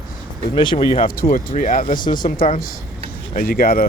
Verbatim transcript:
This mission where you have two or three atlases sometimes, and you gotta